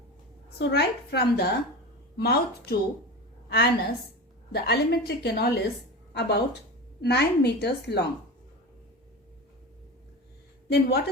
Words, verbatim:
So right from the mouth to anus, the alimentary canal is about nine meters long. Then what is